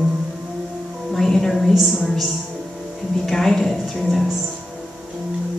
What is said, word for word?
my inner resource and be guided through this.